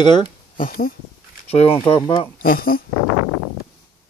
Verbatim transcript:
There? Uh-huh. See what I'm talking about? Uh-huh.